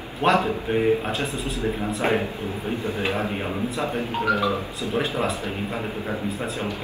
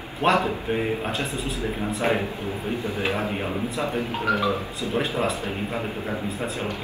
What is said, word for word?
poate pe această sursă de finanțare oferită de Adi Ialonița, pentru că se dorește la asta, din cadrul de către administrația locală.